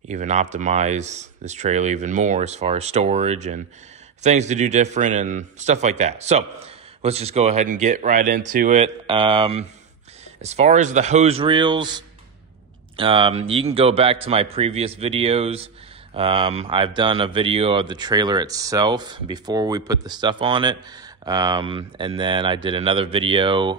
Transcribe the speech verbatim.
even optimize this trailer even more as far as storage and things to do different and stuff like that. So let's just go ahead and get right into it. Um, as far as the hose reels, um, you can go back to my previous videos. Um, I've done a video of the trailer itself before we put the stuff on it. Um, and then I did another video